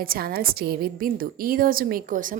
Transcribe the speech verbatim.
My channel stay with బిందు. ఈరోజు మీకోసం